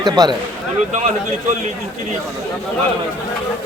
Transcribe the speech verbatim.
পারে।